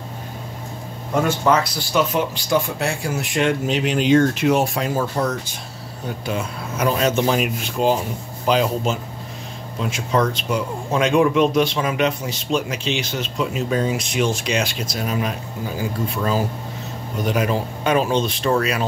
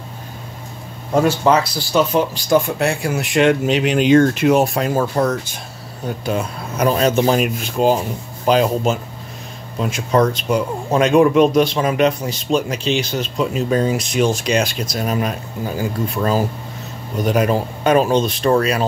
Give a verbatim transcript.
I'll just box this stuff up and stuff it back in the shed. Maybe in a year or two I'll find more parts. But uh, I don't have the money to just go out and buy a whole bunch, bunch of parts. But when I go to build this one, I'm definitely splitting the cases, put new bearings, seals, gaskets in. I'm not, I'm not going to goof around with it. I don't, I don't know the story on all